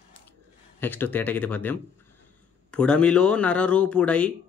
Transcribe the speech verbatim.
Next తేటగీతి పద్యం. పుడమిలో నరరూపుడై